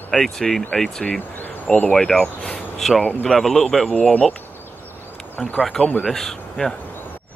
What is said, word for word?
eighteen, eighteen, all the way down. So I'm going to have a little bit of a warm up and crack on with this, yeah.